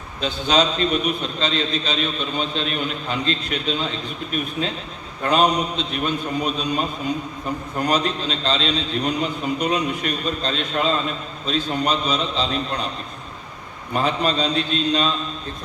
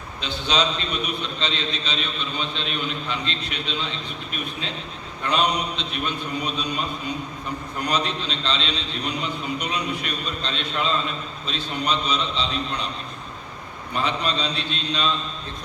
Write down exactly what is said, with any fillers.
દસ હજારથી વધુ સરકારી અધિકારીઓ, કર્મચારીઓ અને ખાનગી ક્ષેત્રના એક્ઝિક્યુટિવ્સને તણાવમુક્ત જીવન સંબોધનમાં સંવાદિત અને કાર્ય અને જીવનમાં સમતોલન વિષય ઉપર કાર્યશાળા અને પરિસંવાદ દ્વારા તાલીમ પણ આપી છે. મહાત્મા ગાંધીજીના